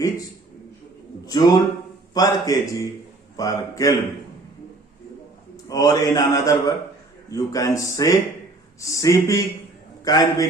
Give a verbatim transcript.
is joule per kg per Kelvin. Or in another word, you can say C P can be